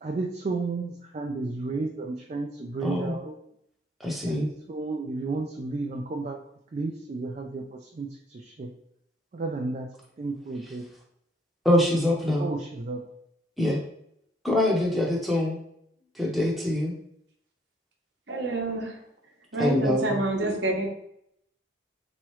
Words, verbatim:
Adetong's hand is raised. I'm trying to bring oh, out. I see. Adetong, if you want to leave and come back quickly, so you have the opportunity to share. Other than that, I think we're good. Oh, she's up now. Oh, she's up. Yeah. Go ahead, Lady Adetong. Good day to you. Hello. Right on time. I'm just getting